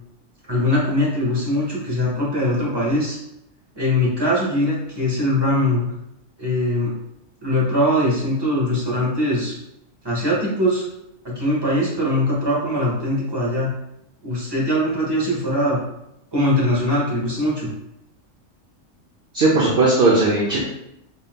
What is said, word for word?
¿Alguna comida que le guste mucho, que sea propia de otro país? En mi caso, yo diría que es el ramen. Eh, lo he probado de distintos restaurantes asiáticos aquí en mi país, pero nunca he probado como el auténtico de allá. ¿Usted tiene algún platillo si fuera como internacional que le guste mucho? Sí, por supuesto, el ceviche.